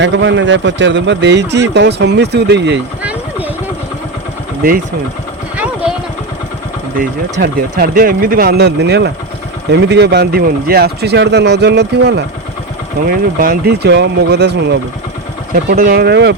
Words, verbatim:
ତାଙ୍କ ମାନେ ଯାଇ ପଚାରି ଦେବା ଦେଇଛି ତମ ସମସ୍ତଙ୍କୁ ଦେଇ ଯାଇ ଦେଇଛୁ ଦେଇଛ ଛାଡ଼ି ଦିଅ ଛାଡ଼ି ଦିଅ ଏମିତି ବାନ୍ଧନ୍ତିନି ହେଲା ଏମିତି କେବେ ବାନ୍ଧିବନି ଯିଏ ଆସୁଛି ସିଆଡ଼େ ତା ନଜର ନଥିବ ହେଲା ତମେ ଯେଉଁ ବାନ୍ଧିଛ ମୋ କଥା ଶୁଣିବ ସେପଟେ ଜଣେ ରହିବ